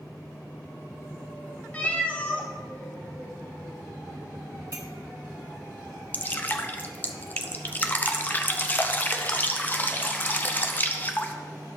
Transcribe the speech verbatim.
(no speech)